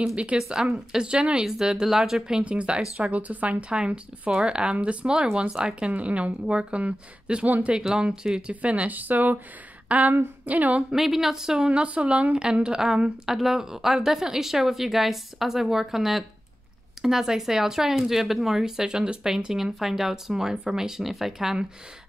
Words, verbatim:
because um, it's generally it's the, the larger paintings that I struggle to find time for. Um, the smaller ones I can, you know, work on. This won't take long to, to finish. So, um, you know, maybe not so not so long. And um, I'd love, I'll definitely share with you guys as I work on it. And as I say, I'll try and do a bit more research on this painting and find out some more information if I can.